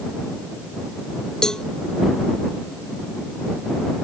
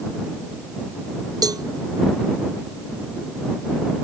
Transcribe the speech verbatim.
(no speech)